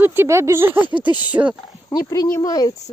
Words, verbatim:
Тут тебя обижают еще, не принимаются.